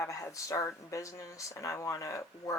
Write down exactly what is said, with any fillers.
have a head start in business and I want to work